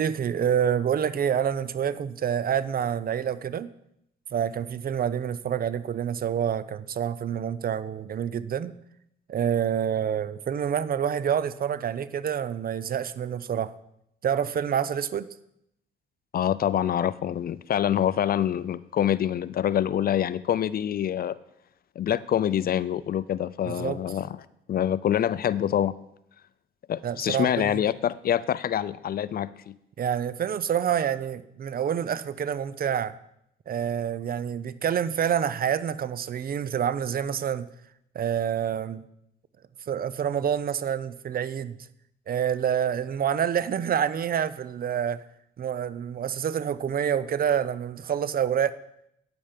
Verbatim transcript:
صديقي أه بقول لك ايه، انا من شويه كنت قاعد مع العيله وكده. فكان في فيلم قاعدين بنتفرج عليه كلنا سوا، كان بصراحه فيلم ممتع وجميل جدا. أه فيلم مهما الواحد يقعد يتفرج عليه كده ما يزهقش منه بصراحه. تعرف فيلم عسل اسود؟ اه طبعا اعرفه فعلا. هو فعلا كوميدي من الدرجة الاولى، يعني كوميدي آه، بلاك كوميدي زي ما بيقولوا كده. ف بالظبط. كلنا بنحبه طبعا. لا بس بصراحه اشمعنى، يعني فيلم، ايه اكتر ايه اكتر حاجة عل- علقت معاك فيه؟ يعني الفيلم بصراحه يعني من اوله لاخره كده ممتع. أه يعني بيتكلم فعلا عن حياتنا كمصريين بتبقى عامله ازاي مثلا. آه، في في رمضان مثلا، في العيد. آه، ل- المعاناة اللي احنا بنعانيها في ال- الم- المؤسسات الحكومية وكده لما بتخلص أوراق.